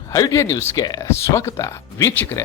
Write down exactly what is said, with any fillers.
Idea ನ್ಯೂಸ್ಗೆ ಸ್ವಾಗತ ವೀಕ್ಷಕರೇ.